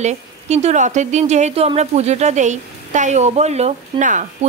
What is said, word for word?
কিন্তু রথের দিন যেহেতু আমরা পুজোটা দেই তাই ও বলল না